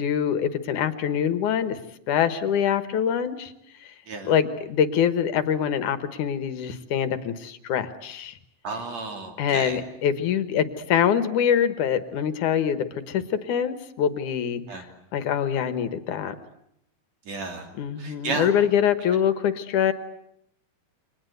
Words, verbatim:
do if it's an afternoon one, especially after lunch, Yeah. like, they give everyone an opportunity to just stand up and stretch. Oh, And okay. if you it sounds weird, but let me tell you, the participants will be Yeah. like, "Oh, yeah, I needed that." Yeah. Mhm. Yeah. "Everybody get up, do a little quick stretch."